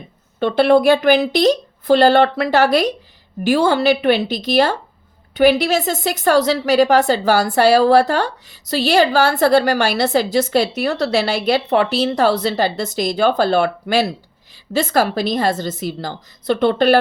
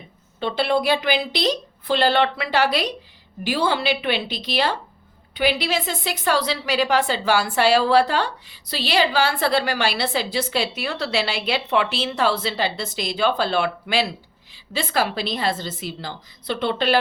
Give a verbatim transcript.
Total हो गया twenty, full allotment आ गई। ड्यू हमने ट्वेंटी किया, ट्वेंटी में से सिक्स थाउजेंड मेरे पास एडवांस आया हुआ था। सो so, ये एडवांस अगर मैं माइनस एडजस्ट करती हूँ तो then I get fourteen thousand at the stage of allotment this company has received now. So total